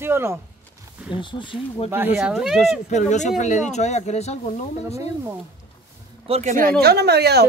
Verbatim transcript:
¿Sí o no? Eso sí, igual que yo, yo, yo, pero yo siempre le he dicho a ella, ¿querés algo? No, me lo mismo. Porque ¿sí mira, no? yo no me había dado